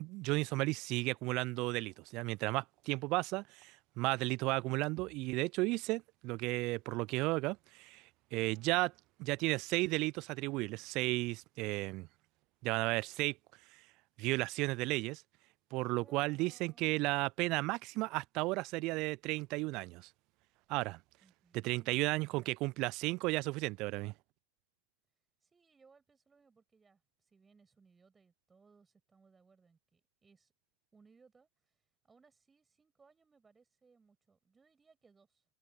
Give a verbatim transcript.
Johnny Somalis sigue acumulando delitos, ¿ya? Mientras más tiempo pasa, más delitos va acumulando. Y de hecho dice, lo que, por lo que veo acá, eh, ya, ya tiene seis delitos atribuibles, seis, eh, ya van a haber seis violaciones de leyes, por lo cual dicen que la pena máxima hasta ahora sería de treinta y un años. Ahora, de treinta y un años con que cumpla cinco ya es suficiente para mí. Sí, yo igual pienso lo mismo porque ya, si bien es un idiota y todos estamos de acuerdo en que es un idiota, aún así cinco años me parece mucho. Yo diría que dos.